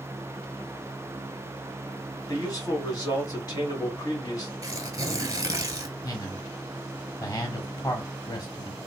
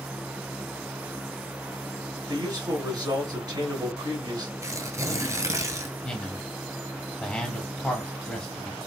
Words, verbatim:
The useful results obtainable previous. You know, the handle part resting.